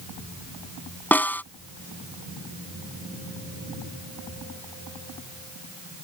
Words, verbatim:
(no speech)